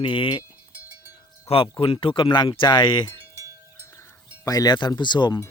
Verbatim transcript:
นี้ขอบคุณทุกกำลังใจไปแล้วท่านผู้ชม